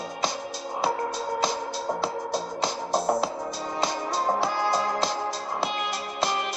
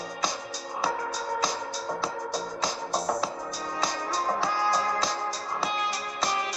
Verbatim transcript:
(no speech)